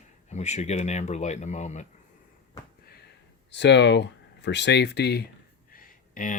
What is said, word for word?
and we should get an amber light in a moment. So for safety